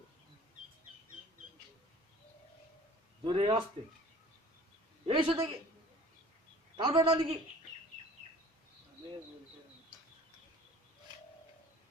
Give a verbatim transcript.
জোরে আসতে এইসো দেখি তারপরে না দেখি